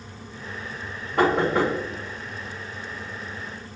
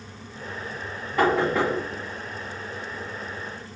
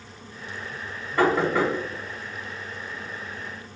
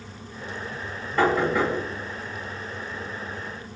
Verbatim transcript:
(no speech)